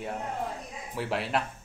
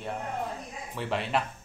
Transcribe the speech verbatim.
mười bảy năm.